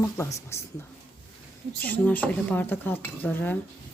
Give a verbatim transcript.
lazım aslında. Şunlar şöyle bardak altlıkları.